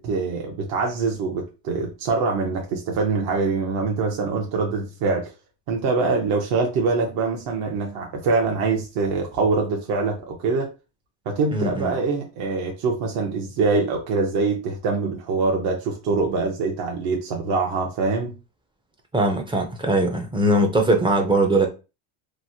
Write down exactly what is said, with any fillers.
بتعزز وبتسرع من انك تستفاد من الحاجه دي. لما انت مثلا قلت ردة الفعل، انت بقى لو شغلت بالك بقى مثلا انك فعلا عايز تقوي ردة فعلك او كده، فتبدأ بقى امم ايه آه، تشوف مثلا ازاي او كده، ازاي تهتم بالحوار ده، تشوف طرق بقى ازاي تعليه تسرعها، فاهم؟ فاهمك فاهمك ايوه أيوة. انا متفق معاك برضه.